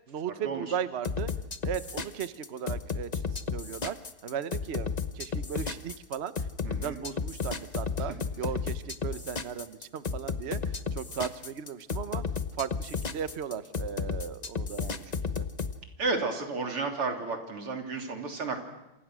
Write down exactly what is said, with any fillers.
nohut Farklı ve olmuş. buğday vardı. Evet, onu keşkek olarak e, söylüyorlar. Yani ben dedim ki ya, keşkek böyle bir şey değil ki falan. Biraz bozulmuştu annesi hatta. Yo keşkek böyle, sen nereden bileceğim falan diye. Çok tartışmaya girmemiştim ama farklı şekilde yapıyorlar e, onu da yani. Evet, aslında orijinal tarife baktığımızda hani gün sonunda sen